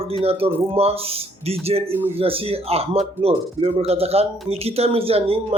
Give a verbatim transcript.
Koordinator Humas Dijen Imigrasi Ahmad Nur. Beliau berkatakan, Nikita Mirzani